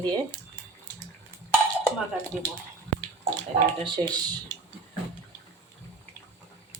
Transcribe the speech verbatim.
দিয়ে বাগার দেব। এটা শেষ।